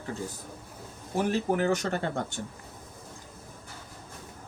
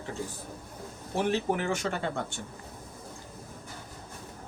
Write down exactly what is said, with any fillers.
Dress only পনেরোশো টাকা পাচ্ছেন।